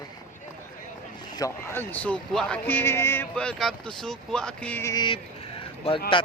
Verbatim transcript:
Sean, Suku Akib. Welcome to Suku Akib. Magtat